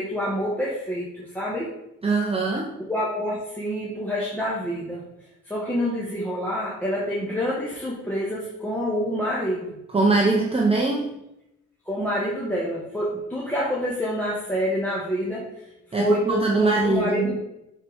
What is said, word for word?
o amor perfeito, sabe? Aham. O amor assim pro resto da vida. Só que no desenrolar, ela tem grandes surpresas com o marido. Com o marido também? Com o marido dela. Foi, tudo que aconteceu na série, na vida, É foi por conta do do marido. marido